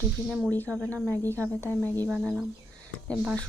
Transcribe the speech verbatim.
টিফিনে মুড়ি খাবে না, ম্যাগি খাবে, তাই ম্যাগি বানালাম। বাসন